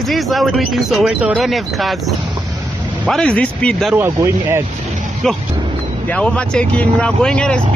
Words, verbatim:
This is how we do it in Soweto. We don't have cars. What is the speed that we are going at? Look, they are overtaking. We are going at a speed.